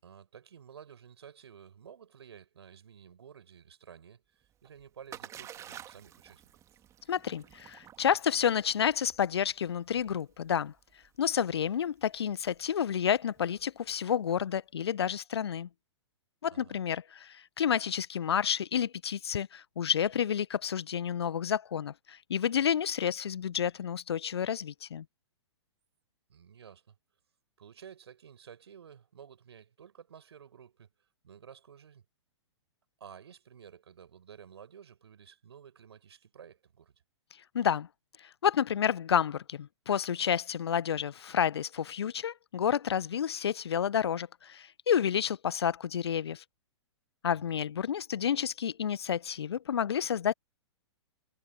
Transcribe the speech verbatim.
А такие молодежные инициативы могут влиять на изменения в городе или стране, или они полезны только для самих участников? Смотри, часто все начинается с поддержки внутри группы, да. Но со временем такие инициативы влияют на политику всего города или даже страны. Вот, Ага, например, климатические марши или петиции уже привели к обсуждению новых законов и выделению средств из бюджета на устойчивое развитие. м, ясно. Получается, такие инициативы могут менять не только атмосферу в группе, но и городскую жизнь. А есть примеры, когда благодаря молодежи появились новые климатические проекты в городе? Да, вот, например, в Гамбурге. После участия молодежи в Fridays for Future город развил сеть велодорожек и увеличил посадку деревьев. А в Мгм. Мельбурне студенческие инициативы помогли создать